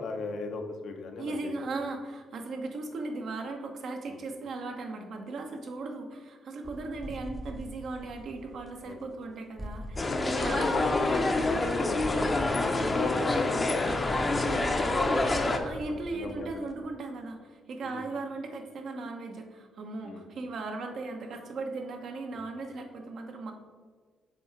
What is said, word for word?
అలాగా ఏదో ఒక స్వీట్ గాని అలా ఈజీగా ఆ! చేసిద్ది. అసలింక చూసుకునిద్ది. వారానికి ఒకసారి చెక్ చేసుకునే అలవాటనమాట. మధ్యలో అసలు చూడదు. అసలు కుదరదండి. అంత బిజీగా ఉండి అటు ఇటు పనులు సరిపోతూ ఉంటాయి కదా! వాళ్ళు ఆ! ఇంట్లో ఏదుంటే ఓకే. అది వండుకుంటాం గదా! ఇక ఆదివారం అంటే ఖచ్చితంగా నాన్ వెజ్. అమ్మో! హ్మ్. ఈ వారమంతా ఎంత కష్టపడి తిన్నా కానీ నాన్ వెజ్ లేకపోతే మాత్రం మ